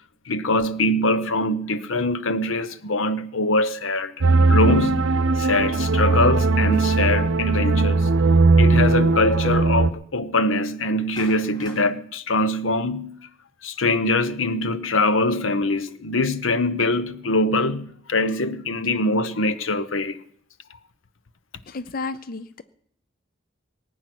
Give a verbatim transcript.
because people from different countries bond over shared rooms, shared struggles, and shared adventures. It has a culture of openness and curiosity that transform strangers into travel families. This trend built global friendship in the most natural way. Exactly.